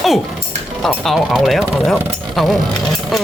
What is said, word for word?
โอ้เอาเอาเอาแล้วเอาแล้วเอา